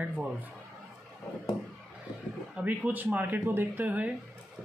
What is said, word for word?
Head valve. अभी कुछ market को देखते हुए